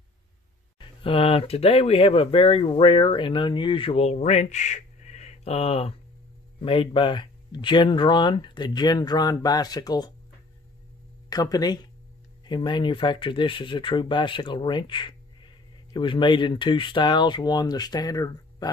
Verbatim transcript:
Uh, today we have a very rare and unusual wrench uh, made by Gendron, the Gendron Bicycle Company, who manufactured this as a true bicycle wrench. It was made in two styles, one the standard